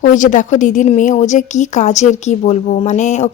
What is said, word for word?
ওই যে দেখো দিদির মেয়ে, ও যে কি কাজের কি বলবো, মানে